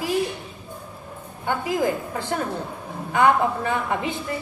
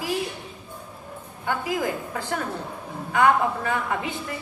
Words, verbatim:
अति प्रसन्न हो, आप अपना अभिष्ट